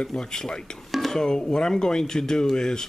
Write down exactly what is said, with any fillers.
it looks like. So what I'm going to do is